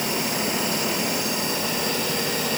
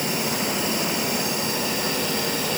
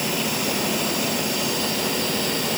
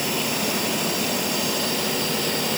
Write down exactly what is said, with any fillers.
(no speech)